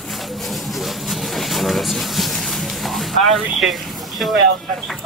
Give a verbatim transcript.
Irish two L